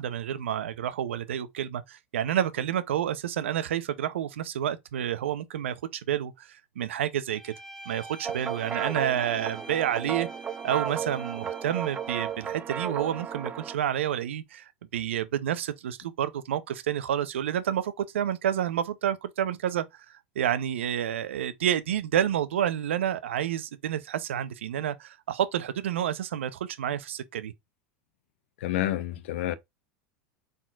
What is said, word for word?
ده من غير ما أجرحه ولا أضايقه بكلمة، يعني أنا باكلمك أهو أساسًا أنا خايف أجرحه وفي نفس الوقت هو ممكن ما ياخدش باله من حاجة زي كده، ما ياخدش باله، يعني أنا باقي عليه أو مثلًا مهتم ب بالحتة دي وهو ممكن ما يكونش باقي عليَّ والاقيه بي بنفس الأسلوب برضه في موقف تاني خالص يقول لي: "ده أنت المفروض كنت تعمل كذا، المفروض ت كنت تعمل كذا." يعني آآ دي دي ده الموضوع اللي أنا عايز الدنيا تتحسن عندي فيه، إن أنا أحط الحدود إن هو أساسًا ما يدخلش معايا في السكة دي. تمام، تمام.